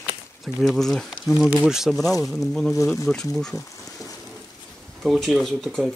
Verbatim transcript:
Так бы я бы уже намного больше собрал, уже намного дольше бы ушел. Получилась вот такая